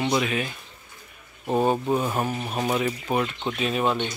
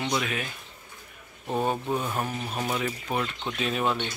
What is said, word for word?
Number है और अब हम हमारे बर्ड को देने वाले हैं।